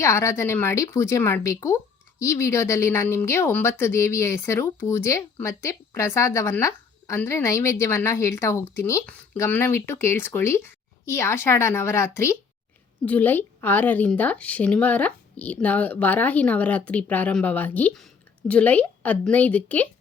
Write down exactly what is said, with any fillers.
ಆರಾಧನೆ ಮಾಡಿ ಪೂಜೆ ಮಾಡಬೇಕು. ಈ ವಿಡಿಯೋದಲ್ಲಿ ನಾನು ನಿಮಗೆ ಒಂಬತ್ತು ದೇವಿಯ ಹೆಸರು, ಪೂಜೆ ಮತ್ತು ಪ್ರಸಾದವನ್ನು ಅಂದರೆ ನೈವೇದ್ಯವನ್ನು ಹೇಳ್ತಾ ಹೋಗ್ತೀನಿ. ಗಮನವಿಟ್ಟು ಕೇಳಿಸ್ಕೊಳ್ಳಿ. ಈ ಆಷಾಢ ನವರಾತ್ರಿ ಜುಲೈ ಆರರಿಂದ ಶನಿವಾರ ನ ವಾರಾಹಿ ನವರಾತ್ರಿ ಪ್ರಾರಂಭವಾಗಿ ಜುಲೈ ಹದಿನೈದಕ್ಕೆ